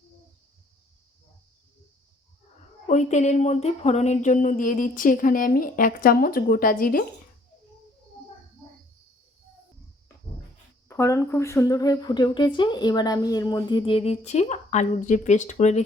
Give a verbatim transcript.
ওই তেলের মধ্যে ফোড়নের জন্য দিয়ে দিচ্ছি এখানে আমি এক চামচ গোটা জিরে। ফোড়ন খুব সুন্দর হয়ে ফুটে উঠেছে। এবার আমি এর মধ্যে দিয়ে দিচ্ছি আলুর যে পেস্ট করে